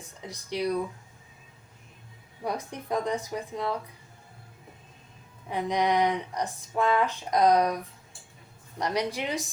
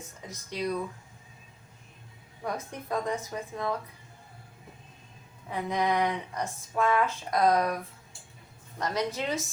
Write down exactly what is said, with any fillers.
I just do mostly fill this with milk. And then a splash of lemon juice.